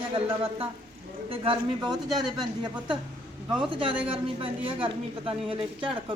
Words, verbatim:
ਗੱਲਾਂ ਬਾਤਾਂ ਤੇ ਗਰਮੀ ਬਹੁਤ ਜ਼ਿਆਦਾ ਪੈਂਦੀ ਹੈ ਪੁੱਤ, ਬਹੁਤ ਜ਼ਿਆਦਾ ਗਰਮੀ ਪੈਂਦੀ ਹੈ। ਗਰਮੀ ਪਤਾ ਨਹੀਂ ਹਲੇ ਝੜ